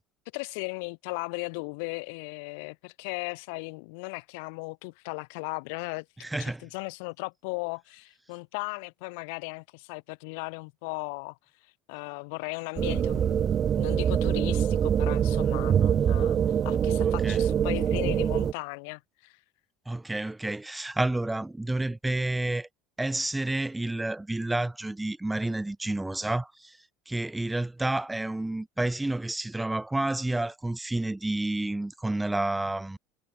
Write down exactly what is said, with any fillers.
Potresti dirmi in Calabria dove? Eh, perché, sai, non è che amo tutta la Calabria, eh, certe zone sono troppo montane, poi magari anche, sai, per girare un po', eh, vorrei un ambiente, un- non dico turistico, però insomma, non, eh, che si Ok. affacci su paesini di montagna. Ok, ok. Allora, dovrebbe essere il villaggio di Marina di Ginosa, che in realtà è un paesino che si trova quasi al confine di, con la,